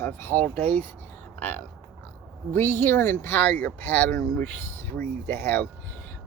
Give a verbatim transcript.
of holidays. Uh, we here in Empower Your Pattern wish for you to have